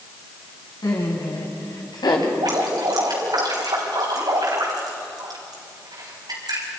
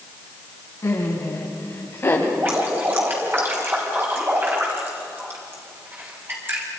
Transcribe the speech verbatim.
(no speech)